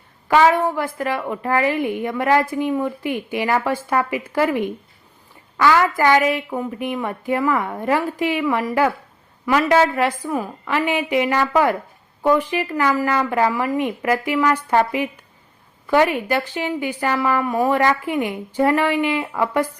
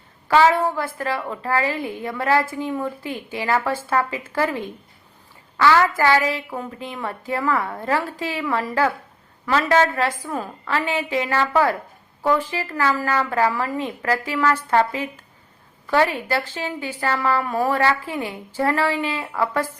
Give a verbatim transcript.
કાળું વસ્ત્ર ઓઢાડેલી યમરાજની મૂર્તિ તેના પર સ્થાપિત કરવી. આ ચારેય કુંભની મધ્યમાં રંગથી મંડપ મંડળ રચવું અને તેના પર કૌશિક નામના બ્રાહ્મણની પ્રતિમા સ્થાપિત કરી દક્ષિણ દિશામાં મોં રાખીને જનોઈને અપસ્ય